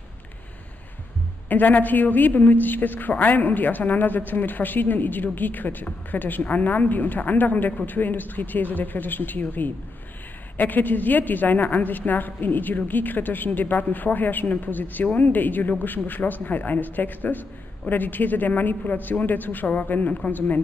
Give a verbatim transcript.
In seiner Theorie bemüht sich Fisk vor allem um die Auseinandersetzung mit verschiedenen ideologiekritischen Annahmen, wie unter anderem der Kulturindustrie-These der kritischen Theorie. Er kritisiert die seiner Ansicht nach in ideologiekritischen Debatten vorherrschenden Positionen der ideologischen Geschlossenheit eines Textes oder die These der Manipulation der Zuschauerinnen und Konsumenten.